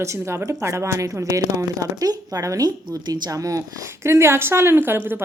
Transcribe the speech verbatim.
వచ్చింది కాబట్టి పడవ అనేటువంటి వేరుగా ఉంది కాబట్టి పడవని గుర్తించాము. క్రింది అక్షరాలను కలుపుతూ